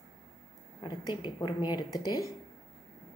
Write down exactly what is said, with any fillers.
அடுத்து இப்படி பொறுமையாக எடுத்துட்டு